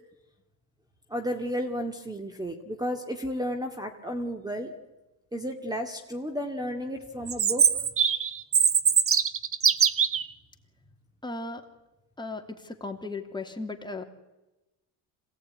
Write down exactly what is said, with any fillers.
or the real ones feel fake? Because if you learn a fact on Google, is it less true than learning it from a book? Uh, uh, it's a complicated question, but uh,